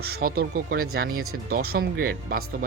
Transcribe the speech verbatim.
সতর্ক করে জানিয়েছে দশম গ্রেড বাস্তবায়ন